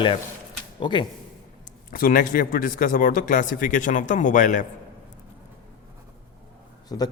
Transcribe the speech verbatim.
app. Okay, so next we have to discuss about the classification of the mobile app. So the